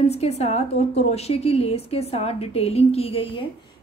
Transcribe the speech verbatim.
के साथ और क्रोशे की लेस के साथ डिटेलिंग की गई है।